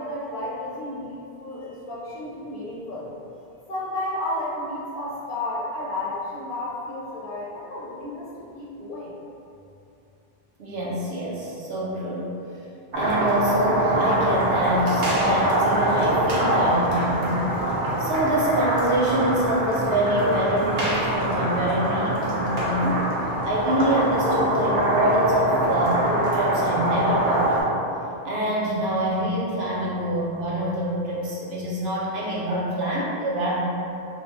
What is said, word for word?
that life doesn't need full instruction to be meaningful. Sometimes all it needs a start, a direction that feels alive, and a willingness to keep going. Yes, yes, so true. And also, I get that sometimes, you know, I feel that. So this conversation itself was very, very meaningful and very neat. You know, I really understood the importance of uh, road trips I never got, and now I really plan to go on one of the road trips, which is not, I mean, not planned, rather